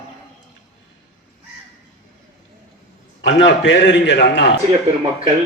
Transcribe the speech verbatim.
அண்ணா பேரறிஞர் அண்ணா ஆசிரியர் பெருமக்கள்,